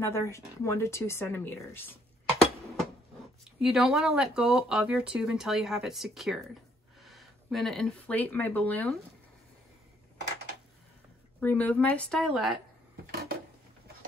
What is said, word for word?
another one to two centimeters. You don't want to let go of your tube until you have it secured. I'm going to inflate my balloon, remove my stylet,